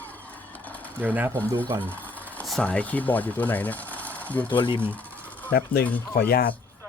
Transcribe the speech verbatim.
เดี๋ยวนะผมดูก่อนสายคีย์บอร์ดอยู่ตัวไหนเนี่ยอยู่ตัวริมแป๊บหนึ่งขออนุญาต